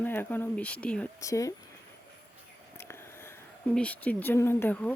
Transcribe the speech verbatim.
এখনো বৃষ্টি হচ্ছে। বৃষ্টির জন্য দেখো